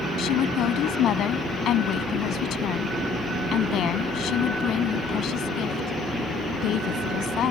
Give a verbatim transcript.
She would go to his mother and wait for his return, and there she would bring her precious gift, David's little son.